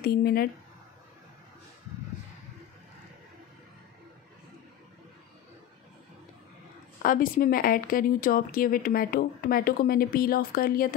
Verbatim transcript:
तीन मिनट। अब इसमें मैं ऐड कर रही हूँ चॉप किए हुए टोमेटो। टोमेटो को मैंने पील ऑफ कर लिया था।